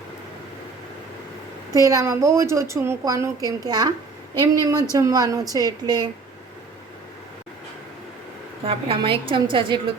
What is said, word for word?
તેલ આમાં બહુ જ ઓછું મૂકવાનું, કેમ કે આ એમને એમ જ જમવાનો છે. એટલે આપણે આમાં એક ચમચા જેટલું